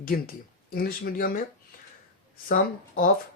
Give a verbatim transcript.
गिनती। English medium में सम of